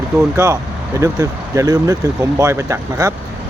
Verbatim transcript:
ตูนก็อย่าลืมอย่าลืมนึกถึงผมบอยประจักษ์นะครับ